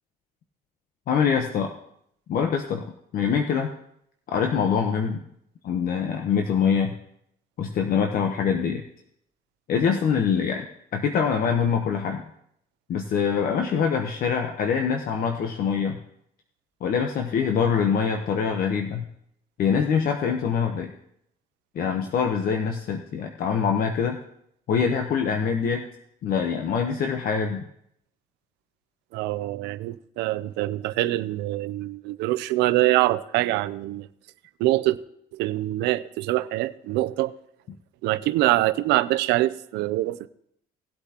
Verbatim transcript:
عامل ايه يا اسطى؟ بقولك يا اسطى، من يومين كده قريت موضوع مهم عن أهمية المية واستخداماتها والحاجات ديت. لقيت يا اسطى إن ال- يعني أكيد طبعا المية مهمة وكل حاجة، بس ببقى ماشي فجأة في الشارع ألاقي الناس عمالة ترش مية، وألاقي مثلا فيه إهدار للمية بطريقة غريبة. هي الناس دي مش عارفة قيمة المية ولا إيه؟ يعني أنا مستغرب إزاي الناس تت- يعني تتعامل مع المية كده وهي ليها كل الأهمية ديت. لا يعني المية دي سر الحياة. اه يعني انت انت متخيل ان إن البيروش ما ده يعرف حاجه عن إن نقطه الماء تشبه حياه النقطه. ما اكيد ما اكيد ما عدتش عليه في وهو في